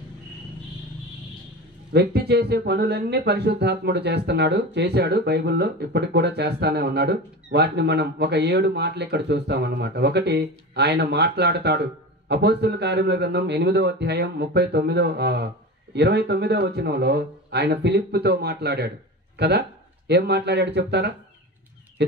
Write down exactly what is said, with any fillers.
వ్యక్తి చేసే పనులన్నీ పరిశుద్ధాత్ముడు చేస్తున్నాడు, చేశాడు బైబిల్లో, ఇప్పటికి కూడా చేస్తానే ఉన్నాడు. వాటిని మనం ఒక ఏడు మాటలు ఇక్కడ చూస్తాం అన్నమాట. ఒకటి, ఆయన మాట్లాడతాడు. అపోస్తుల కార్యముల గ్రంథం ఎనిమిదో అధ్యాయం ముప్పై తొమ్మిదో ఇరవై తొమ్మిదో వచనంలో ఆయన ఫిలిప్పుతో మాట్లాడాడు కదా. ఏం మాట్లాడాడు చెప్తారా?